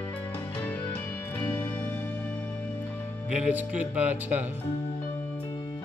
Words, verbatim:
Then it's goodbye time.